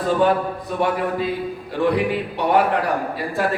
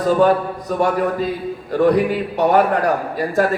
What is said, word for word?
सोबत सोबत होती रोहिणी पवार मॅडम यांचा